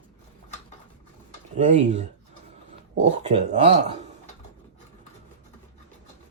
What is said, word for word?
Crazy. Look at that.